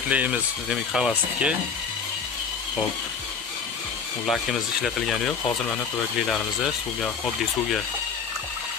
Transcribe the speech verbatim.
Playimiz demak havasniki. Hop. Bu lakimiz ishlatilgani yo'q. Hozir mana tuvaklilarimizni suvga, oddiy suvga